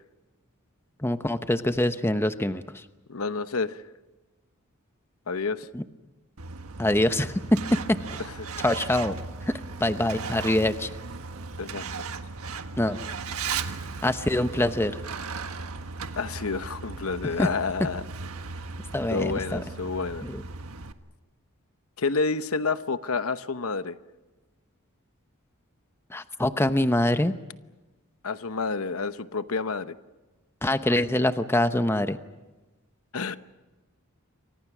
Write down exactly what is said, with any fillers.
¿Cómo, cómo crees que se despiden los químicos? No, no sé. Adiós. Adiós. Chao, chao. Bye, bye. Arrivederci. Exacto. No, ha sido un placer. Ha sido un placer. Ah, Está estuvo bien, está buena, bien. estuvo buena. ¿Qué le dice la foca a su madre? Foca, mi madre. A su madre, a su propia madre. Ah, ¿qué le dice la foca a su madre?